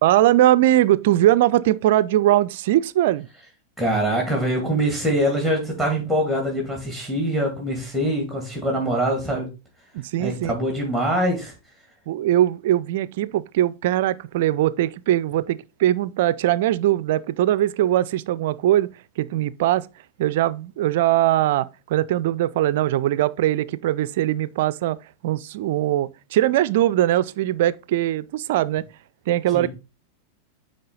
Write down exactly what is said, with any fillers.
Fala, meu amigo, tu viu a nova temporada de Round Six, velho? Caraca, velho, eu comecei ela, já você tava empolgado ali pra assistir, já comecei, assisti com a namorada, sabe? Sim, Aí sim. acabou demais. Eu, eu vim aqui, pô, porque eu, caraca, eu falei, vou ter que, per- vou ter que perguntar, tirar minhas dúvidas, né? Porque toda vez que eu assisto alguma coisa que tu me passa, eu já, eu já, quando eu tenho dúvida, eu falo, não, já vou ligar pra ele aqui pra ver se ele me passa uns, um, tira minhas dúvidas, né? Os feedback, porque tu sabe, né? Tem aquela hora, Sim.